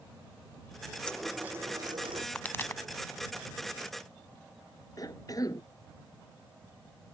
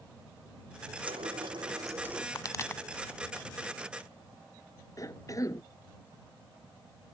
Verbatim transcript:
(no speech)